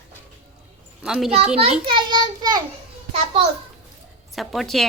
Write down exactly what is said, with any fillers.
మమ్మీకి సపోర్ట్ చేయండి.